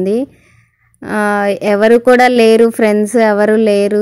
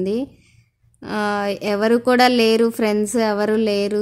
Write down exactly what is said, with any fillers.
ఎవరు కూడా లేరు, ఫ్రెండ్స్ ఎవరు లేరు.